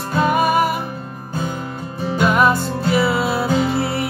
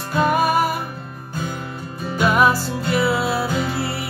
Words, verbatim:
他打算别离。